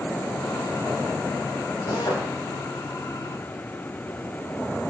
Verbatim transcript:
(no speech)